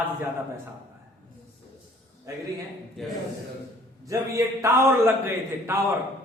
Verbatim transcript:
आज ज्यादा पैसा आता है। एग्री है? yes. जब ये टावर लग गए थे, टावर